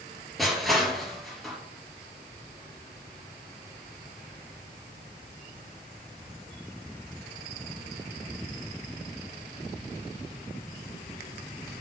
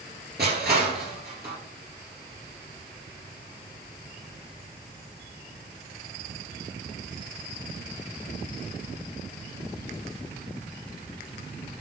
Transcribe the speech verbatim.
(no speech)